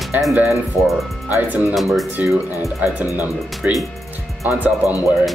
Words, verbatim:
And then for item number two and item number three, on top I'm wearing